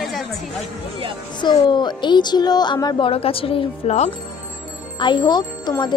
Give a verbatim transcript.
So এই ছিল আমার বড় কাছারির ব্লগ। আই হোপ তোমাদের